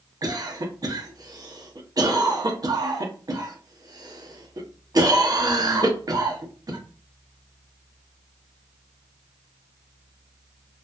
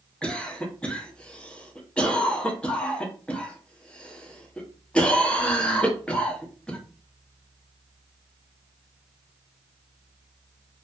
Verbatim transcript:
(no speech)